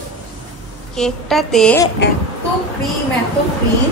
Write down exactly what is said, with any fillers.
কেকটাতে এত ক্রিম এত ক্রিম